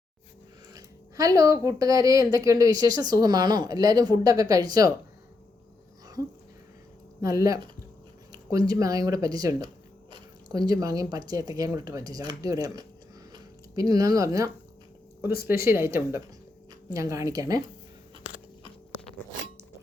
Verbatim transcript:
Hello കൂട്ടുകാരെ, എന്തൊക്കെയുണ്ട് വിശേഷ? സുഖമാണോ? എല്ലാവരും ഫുഡൊക്കെ കഴിച്ചോ? നല്ല കൊഞ്ചും മാങ്ങയും കൂടെ പറ്റിച്ചുണ്ട്. കൊഞ്ചും മാങ്ങയും പച്ച ഏത്തക്കയും കൂടെ ഇട്ട് പറ്റിച്ചു, അടിപൊളിയാണ്. പിന്നെ ഇന്നെന്ന് പറഞ്ഞാൽ ഒരു സ്പെഷ്യൽ ഐറ്റം ഉണ്ട്, ഞാൻ കാണിക്കാമേ.